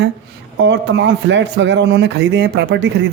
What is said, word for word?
और तमाम फ्लैट्स वगैरह उन्होंने ख़रीदे हैं, प्रॉपर्टी खरीदी।